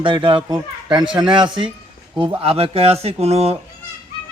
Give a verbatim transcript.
আমরা এটা খুব টেনশনে আছি, খুব আবেগে আছি। কোনো